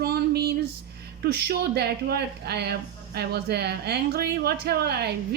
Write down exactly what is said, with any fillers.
Front means to show that what I I was uh, angry, whatever I